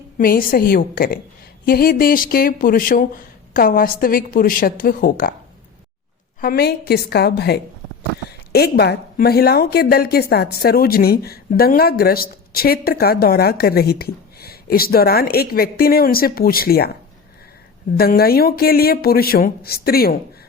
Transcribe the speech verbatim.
में सहयोग करें। यही देश के पुरुषों का वास्तविक पुरुषत्व होगा। हमें किसका भय? एक बार महिलाओं के दल के साथ सरोजनी दंगाग्रस्त क्षेत्र का दौरा कर रही थी। इस दौरान एक व्यक्ति ने उनसे पूछ लिया, दंगाइयों के लिए पुरुषों, स्त्रियों